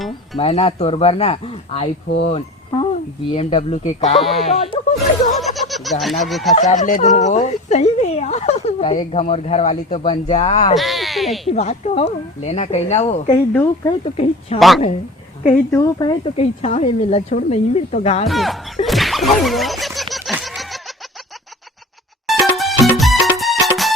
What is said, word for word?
मैं ना तोर बार ना आईफोन बीएमडब्ल्यू के कार गहना गुठा सब ले दूँ वो सही में यार एक घमोर घर वाली तो बन जा। की बात कहो लेना कहीं ना वो कहीं धूप है तो कहीं छाँव है, कहीं धूप है तो कहीं छाँव है, मिला छोड़ नहीं मेरे तो घाव है।